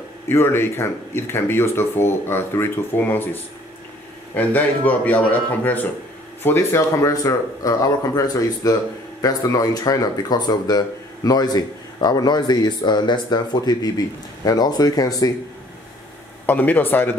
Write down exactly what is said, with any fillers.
Usually it can, it can be used for uh, three to four months. And then it will be our air compressor. For this air compressor, uh, our compressor is the best known in China because of the noisy. Our noisy is uh, less than forty decibels. And also you can see on the middle side